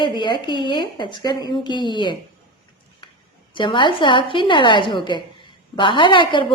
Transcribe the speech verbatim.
दिया कि ये हंसकर इनकी ही है। जमाल साहब फिर नाराज हो गए। बाहर आकर